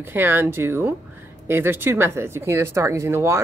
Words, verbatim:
you can do is there's two methods. You can either start using the water